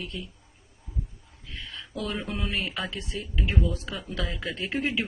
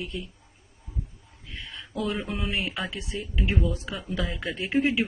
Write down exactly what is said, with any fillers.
गई और उन्होंने आगे से डिवोर्स का दायर कर दिया, क्योंकि